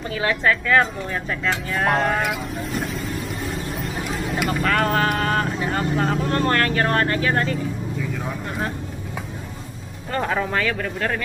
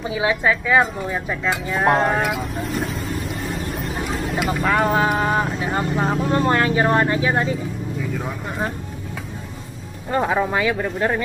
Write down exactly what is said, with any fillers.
Penggila ceker tuh ya, cekernya. Ada kepala, ada apa? Aku mau yang jeroan aja tadi. Yang jeroan. Uh -huh. Oh, aromanya bener-bener ini